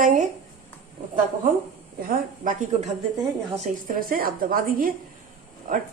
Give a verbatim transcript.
उतना को हम यहाँ बाकी को ढक देते हैं। यहाँ से इस तरह से आप दबा दीजिए और